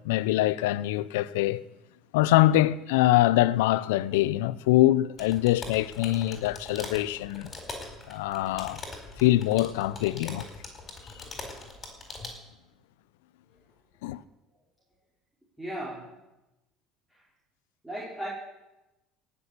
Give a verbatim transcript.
maybe like a new cafe or something uh, that marks that day. You know, food it just makes me that celebration uh, feel more complete. You know. Yeah, like I